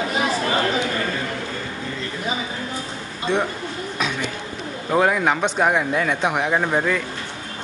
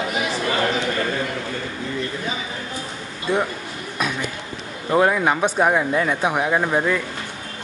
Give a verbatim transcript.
ඔයගොල්ලන්ගේ numbers ගහගන්න නැත්නම් හොයාගන්න බැරි